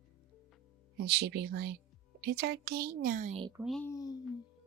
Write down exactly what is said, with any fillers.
And she'd be like, it's our date night.